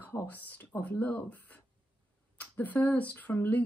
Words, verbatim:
cost of love. The first from Luke